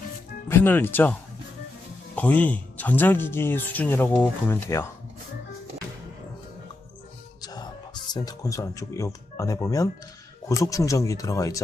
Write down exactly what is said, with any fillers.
패널 있죠? 거의 전자기기 수준이라고 보면 돼요. 자, 박스 센터 콘솔 안쪽 요 안에 보면 고속 충전기 들어가 있죠?